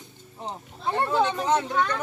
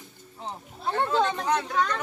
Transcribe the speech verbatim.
Oh. Alam mo, man